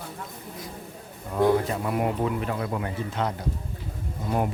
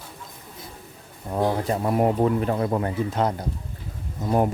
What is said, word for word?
อ๋อจะมาโมบุญพี่น้องเอ้ยบ่แม่นกินทานดอกมาโม